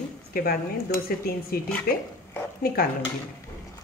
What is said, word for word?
इसके बाद में दो से तीन सीटी पे निकाल लूँगी।